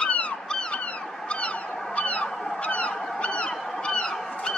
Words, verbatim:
(no speech)